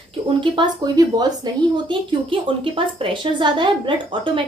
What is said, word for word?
कि उनके पास कोई भी वॉल्व्स नहीं होती है, क्योंकि उनके पास प्रेशर ज्यादा है, ब्लड ऑटोमेटिक